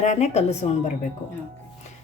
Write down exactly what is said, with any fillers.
ಕಲಸ್ಕೊಂಡು ಬರಬೇಕು.